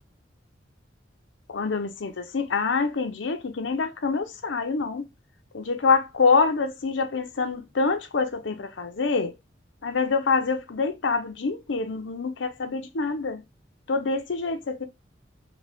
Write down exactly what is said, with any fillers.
Quando eu me sinto assim, ah, tem dia aqui que nem da cama eu saio, não. Tem dia que eu acordo assim, já pensando tantas coisas que eu tenho para fazer, ao invés de eu fazer, eu fico deitado o dia inteiro, não, não quero saber de nada. Tô desse jeito, você tem...